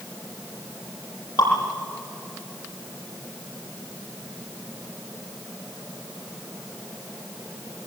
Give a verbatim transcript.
(no speech)